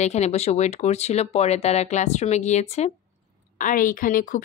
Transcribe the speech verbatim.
এখানে বসে ওয়েট করছিল, পরে তারা ক্লাসরুমে গিয়েছে। আর এইখানে খুব